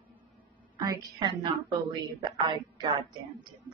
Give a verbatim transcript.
I cannot believe that I goddamn did